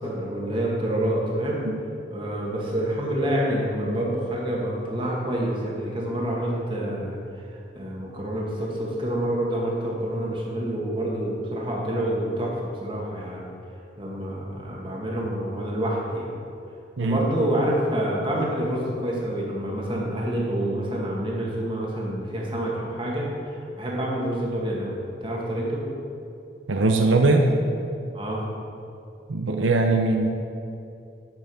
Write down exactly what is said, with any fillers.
واللي هي الطرارات، فاهم؟ آه بس الحمد لله يعني لما بطبخ حاجة بطلعها كويس يعني. كذا مرة عملت آه آه مكرونة بالصلصة، بس كذا مرة برضه عملت مكرونة بشاميل، وبرضه بصراحة طلعوا تحفة بصراحة يعني لما بعملهم وأنا لوحدي يعني. مم. وبرضه عارف آه، بعمل الرز كويس أوي لما مثلا أهلي يبقوا مثلا عاملين عزومة مثلا فيها سمك أو حاجة. بحب أعمل الرز الأبيض أوي، تعرف طريقته؟ الرز الأبيض؟ اه. ب- يعني